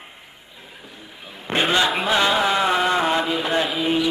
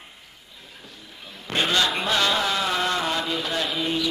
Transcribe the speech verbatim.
Bismillahirrahmanirrahim.